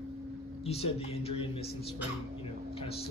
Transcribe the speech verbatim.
You said the injury and missing spring, you know, kind of